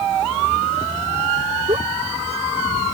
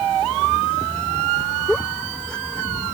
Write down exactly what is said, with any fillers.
(no speech)